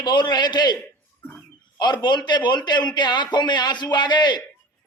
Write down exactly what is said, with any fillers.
बोल रहे थे और बोलते बोलते उनके आंखों में आंसू आ गए।